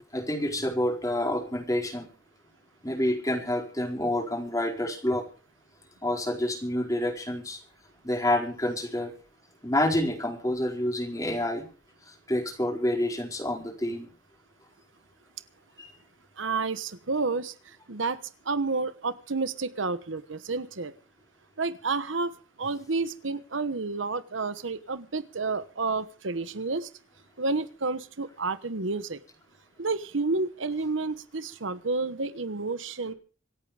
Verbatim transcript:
I think it's about uh, augmentation. Maybe it can help them overcome writer's block or suggest new directions they hadn't considered. Imagine a composer using A I to explore variations on the theme. I suppose that's a more optimistic outlook, isn't it? Like I have always been a lot, uh, sorry, a bit uh, of traditionalist when it comes to art and music. The human elements, the struggle, the emotion,